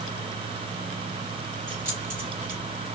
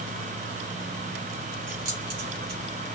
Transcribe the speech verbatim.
(no speech)